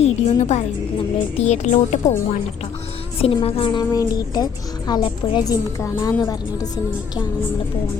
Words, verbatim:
Video എന്ന് പറയുന്നത് നമ്മൾ തിയേറ്ററിലോട്ട് പോവുകയാണ് കേട്ടോ. സിനിമ കാണാൻ വേണ്ടിയിട്ട് ആലപ്പുഴ ജിംഖാന എന്ന് പറഞ്ഞൊരു സിനിമയ്ക്കാണ് നമ്മൾ പോകുന്നത്.